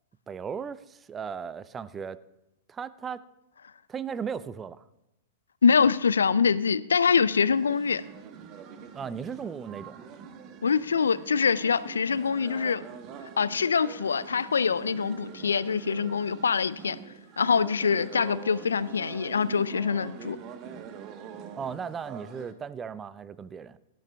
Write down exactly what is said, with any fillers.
北欧呃上学，他他他应该是没有宿舍吧？没有宿舍，我们得自己，但它有学生公寓。啊，你是住哪种？我是住就是学校学生公寓，就是呃市政府它会有那种补贴，就是学生公寓划了一片，然后就是价格就非常便宜，然后只有学生能住。哦，那那你是单间儿吗？还是跟别人？